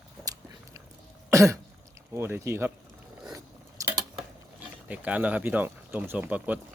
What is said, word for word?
โอ้ได้ที่ครับในการนะครับพี่น้องต้มสมปลากด